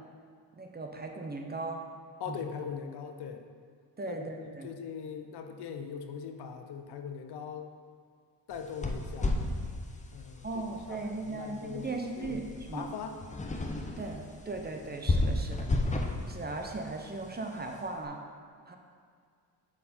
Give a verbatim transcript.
那个排骨年糕。哦，对，排骨年糕，对。对对对。最近那部电影又重新把这个排骨年糕带动了一下。哦，对，那个那个电视剧。麻花。对对对对，是的，是的，是的，而且还是用上海话。